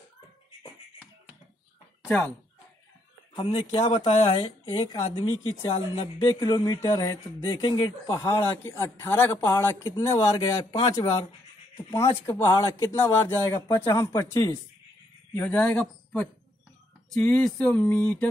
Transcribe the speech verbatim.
चाल हमने क्या बताया है, एक आदमी की चाल नब्बे किलोमीटर है, तो देखेंगे पहाड़ा कि अट्ठारह का पहाड़ा कितने बार गया है, पाँच बार, तो पाँच का पहाड़ा कितना बार जाएगा, पचहम पच्चीस, ये हो जाएगा पच्चीस मीटर